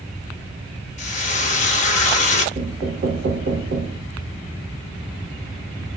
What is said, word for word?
(no speech)